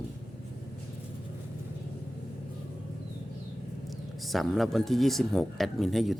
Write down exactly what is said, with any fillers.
สำหรับวันที่ยี่สิบหกแอดมินให้อยู่